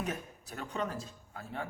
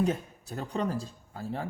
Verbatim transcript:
게 제대로 풀었는지 아니면